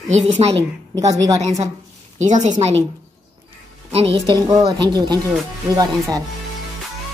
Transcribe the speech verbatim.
He is smiling because we got answer. He is also smiling. And he is telling, oh, thank you, thank you, we got answer.